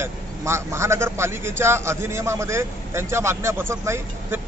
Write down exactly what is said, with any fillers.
महानगरपालिकेच्या अधिनियमामध्ये त्यांच्या मागण्या बसत नाही. ते